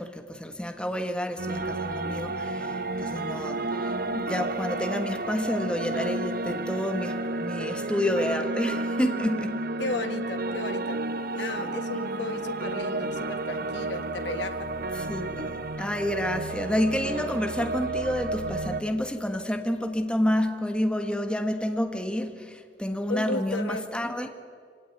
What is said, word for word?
porque pues recién acabo de llegar, estoy en casa de un amigo, entonces no, ya cuando tenga mi espacio lo llenaré de todo mi, mi estudio de arte. Qué bonito, qué bonito. No, es un hobby súper lindo, súper tranquilo, te relaja. Sí. Ay, gracias. Ay, qué lindo conversar contigo de tus pasatiempos y conocerte un poquito más, Coribo. Yo ya me tengo que ir, tengo una reunión más tarde.